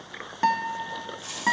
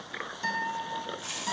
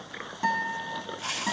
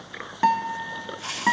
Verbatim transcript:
(no speech)